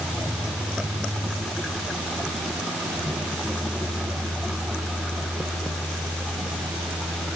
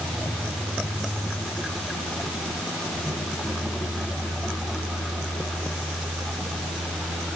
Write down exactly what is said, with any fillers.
(no speech)